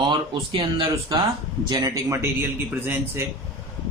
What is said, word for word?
और उसके अंदर उसका जेनेटिक मटेरियल की प्रेजेंस है।